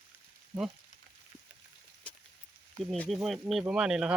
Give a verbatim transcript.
คลิปนี้พี่พ่อยมีประมาณนี้แหละครับ